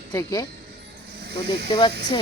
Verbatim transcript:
থেকে। তো দেখতে পাচ্ছেন